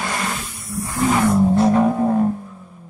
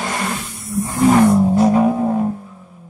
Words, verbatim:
(no speech)